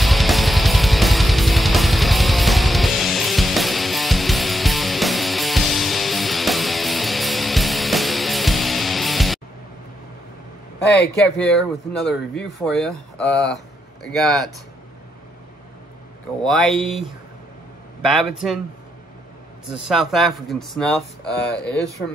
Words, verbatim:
Hey, Kev here with another review for you. Uh, I got Gawai Babaton. It's a South African snuff. Uh, it is from